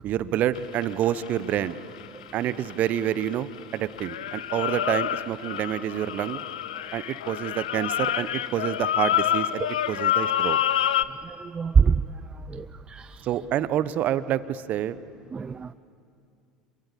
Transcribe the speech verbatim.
your blood and goes to your brain, and it is very very you know addictive, and over the time smoking damages your lung, and it causes the cancer, and it causes the heart disease, and it causes the stroke. So and also I would like to say